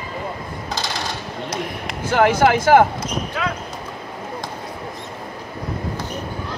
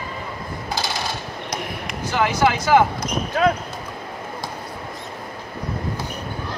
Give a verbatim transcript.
Isa, isa, isa.